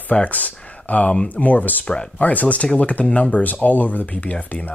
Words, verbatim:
affects um, more of a spread. All right, so let's take a look at the numbers all over the P P F D map.